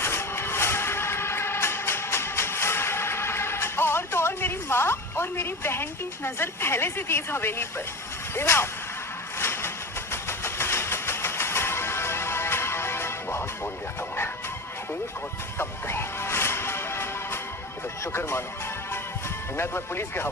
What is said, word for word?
और तो और मेरी माँ और मेरी बहन की नजर पहले से थी इस हवेली पर। बहुत बोल दिया तुमने, एक और शब्द नहीं। तो शुक्र मानो मैं तुम्हें पुलिस के